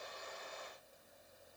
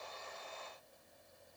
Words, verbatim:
(no speech)